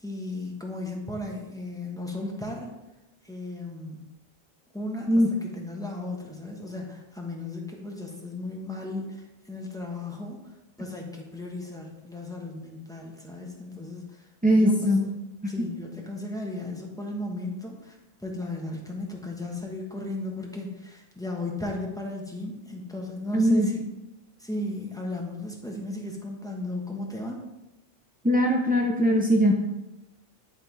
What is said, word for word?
y, como dicen por ahí, eh, no soltar eh, una hasta que tengas la otra, ¿sabes? O sea, a menos de que pues ya estés muy mal en el trabajo, pues hay que priorizar la salud mental, ¿sabes? Entonces, yo Eso. pues, sí, yo te aconsejaría eso por el momento. Pues la verdad, ahorita me toca ya salir corriendo porque ya voy tarde para el gym. Entonces, no sé Mm, si, si hablamos después y me sigues contando cómo te va. claro, claro, claro, sí, ya.